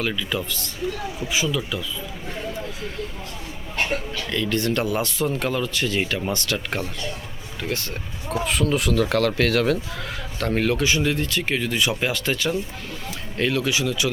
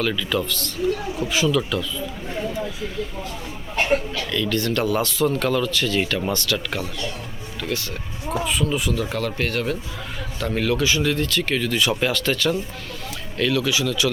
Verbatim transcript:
Quality tops, খুব সুন্দর tops. এই ডিজাইনটা লাস্ট ওয়ান কালার হচ্ছে যেটা মাস্টার্ড কালার, ঠিক আছে, খুব সুন্দর সুন্দর কালার পেয়ে যাবেন। তা আমি লোকেশন দিয়ে দিচ্ছি, কেউ যদি শপে আসতে চান এই লোকেশনে চলে